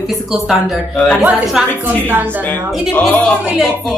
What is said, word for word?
physical standard. Uh, and it's attractive standard now. It depends on relative.